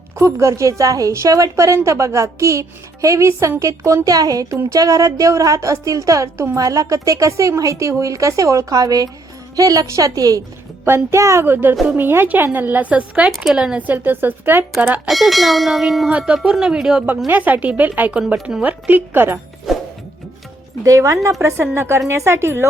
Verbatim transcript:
खूप गरजेचं आहे. शेवटपर्यंत बघा की हे वीस संकेत कोणते आहे. तुमच्या घरात देव राहत असतील तर तुम्हाला ते कसे माहिती होईल, कसे ओळखावे हे लक्षात येईल. पण त्या अगोदर तुम्ही ह्या चॅनलला सबस्क्राईब केलं नसेल तर सबस्क्राईब करा. असेच नवनवीन महत्त्वपूर्ण व्हिडिओ बघण्यासाठी बेल आयकॉन बटनवर क्लिक करा. देवांना प्रसन्न करण्यासाठी लोक